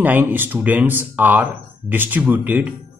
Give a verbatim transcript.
nine students are distributed